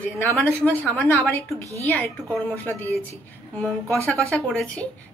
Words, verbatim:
নামানোর সময় সামান্য আবার একটু ঘি আর একটু গরম মশলা দিয়েছি, কষা কষা করেছি।